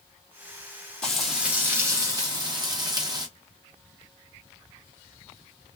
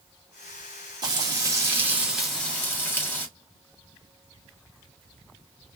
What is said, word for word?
(no speech)